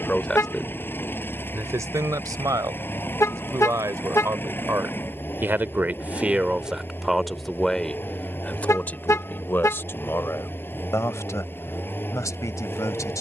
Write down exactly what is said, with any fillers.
protested. And if his thin lips smiled, his blue eyes were oddly hard. He had a great fear of that part of the way, and thought it would be worse tomorrow. Laughter must be devoted